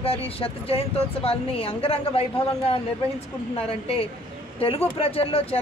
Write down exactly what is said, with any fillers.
గారి శత జయంతోత్సవాల్ని అంగరంగ వైభవంగా నిర్వహించుకుంటున్నారంటే తెలుగు ప్రజల్లో